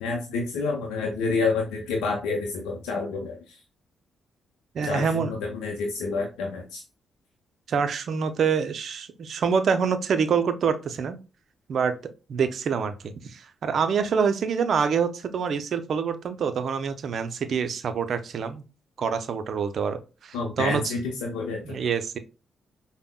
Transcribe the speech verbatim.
Match দেখছিলাম মনে হয় যে রিয়াল মাদ্রিদকে বাদ দিয়ে দিয়েছিল চার গোলে, চার হ্যাঁ মনে- শূন্যতে মনে হয় জিতছিল একটা ম্যাচ। চার শূন্যতে স- সম্ভবত এখন হচ্ছে রিকল করতে পারতেছি না, বাট দেখছিলাম আর কি। আর আমি আসলে হয়েছে কি জানো, আগে হচ্ছে তোমার ইউসিএল ফলো করতাম, তো তখন আমি হচ্ছে ম্যান সিটির সাপোর্টার ছিলাম, কড়া সাপোর্টার বলতে পারো। ও তখন ম্যান হচ্ছে সিটি সাপোর্টার। ইয়েস